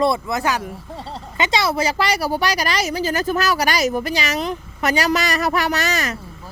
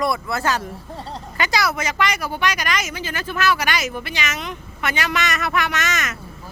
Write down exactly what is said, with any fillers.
โปรดว่าสั่นข้าเจ้าบ่อยากไปก็บ่ไปก็ได้มันอยู่ในชุมเฮาก็ได้บ่เป็นหยังขอย่ำมาเฮาพามา